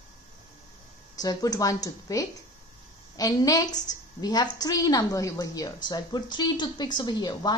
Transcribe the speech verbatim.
So I'll put one toothpick. And next we have three number over here. So I'll put three toothpicks over here. One